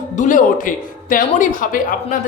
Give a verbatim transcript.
দুলে ওঠে, তেমনইভাবে আপনাদের